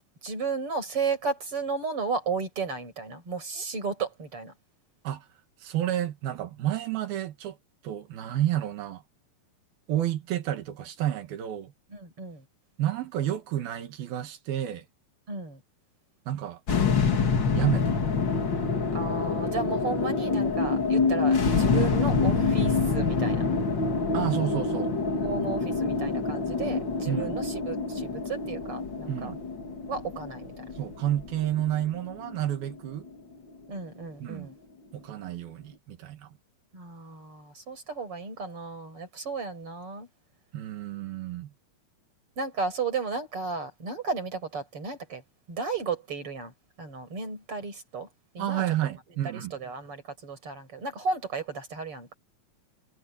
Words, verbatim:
自分の生活のものは置いてないみたいな。もう仕事みたいな。あ、それ、なんか前までちょっと、なんやろな、置いてたりとかしたんやけど、うんうん。なんか良くない気がして、うん。なんか、やめた。ああ、じゃあもうほんまになんか言ったら自分のオフィスみたいな。ああ、そうそうそホームオフィスみたいな感じでう。自分のうん。私物、私物っていうか、なんかうん。は置かないみたいな。そう、関係のないものはなるべく、うんうんうん。うん、置かないように、みたいな。ああ、そうした方がいいんかな。やっぱそうやんな。うーん。なんかそう、でもなんか、なんかで見たことあって、何やったっけ、大悟っているやん。あの、メンタリスト。あ、今はちょっとまあはいはい。メンタリストうんうん。ではあんまり活動してはらんけど、なんか本とかよく出してはるやんか。